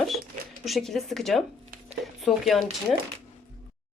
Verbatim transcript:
Bu şekilde sıkacağım soğuk yağın içine.